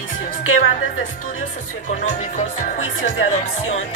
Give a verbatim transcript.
¿Qué van desde estudios socioeconómicos, juicios de adopción,